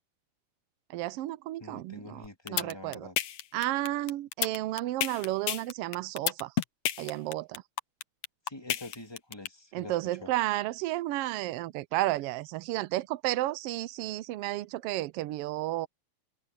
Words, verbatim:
¿Allá hacen una Comic No Con? tengo No, ni no idea, la recuerdo. verdad. Ah, eh, un amigo me habló de una que se llama Sofa, allá en Bogotá. Sí, esa sí sé cuál es, sí la he Entonces, escuchado. claro, sí es una, eh, aunque claro, allá eso es gigantesco, pero sí, sí, sí me ha dicho que, que vio